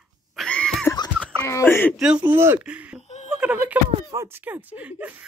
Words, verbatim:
Just look. Look at him becoming fun skits.